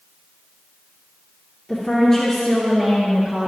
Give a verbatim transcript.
The furniture still remained in the cottage.